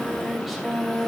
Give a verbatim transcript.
(no speech)